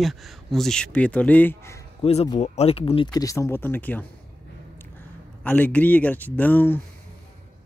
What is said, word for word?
uns espetos ali. Coisa boa. Olha que bonito que eles estão botando aqui, ó. Alegria, gratidão.